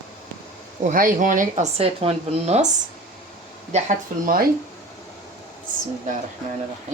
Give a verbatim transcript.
وهاي هون قصيت هون بالنص، دحت في المي. بسم الله الرحمن الرحيم.